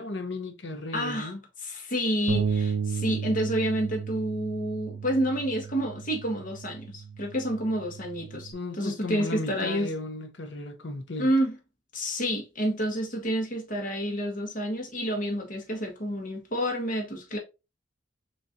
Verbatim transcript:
Una mini carrera, Ah, ¿no? sí, sí. Entonces, obviamente tú, pues no mini, es como, sí, como dos años. Creo que son como dos añitos. Ujú, Entonces tú como tienes que la estar ahí. mitad de es- una carrera completa. Mm, sí, entonces tú tienes que estar ahí los dos años y lo mismo, tienes que hacer como un informe de tus clases.